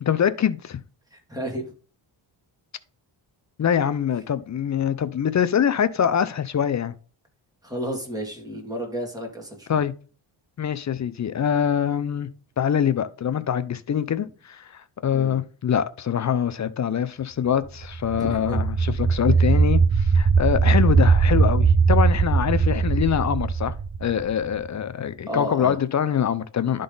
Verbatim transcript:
انت متأكد؟ ايوه. لا يا عم، طب م- طب ما تسألني حاجات صع- اسهل شوية يعني. خلاص ماشي، المرة الجاية اسألك اسهل شوية. طيب ماشي يا سيدي. أم... تعالى لي بقى طالما انت عجزتني كده. مم. أه... لا بصراحة صعبت عليا في نفس الوقت، فشوف لك سؤال تاني. أه... حلو، ده حلو قوي. طبعا احنا عارف ان احنا لينا قمر صح؟ أه... أه... أه... أه، اه كوكب الأرض اه. بتاعنا لينا قمر، تمام.